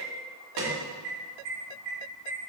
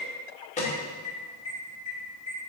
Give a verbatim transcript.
(no speech)